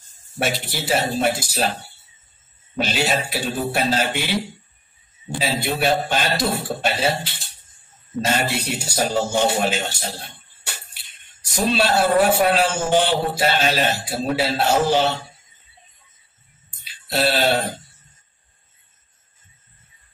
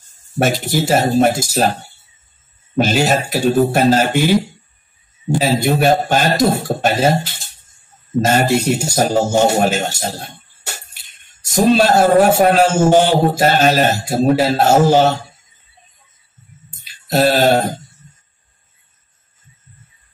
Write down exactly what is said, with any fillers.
bagi kita umat Islam melihat kedudukan Nabi dan juga patuh kepada Nabi kita sallallahu alaihi wasallam. Summa arrafana Allah Ta'ala, kemudian Allah uh,